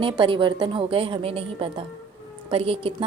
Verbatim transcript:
परिवर्तन हो गए हमें नहीं पता, पर ये कितना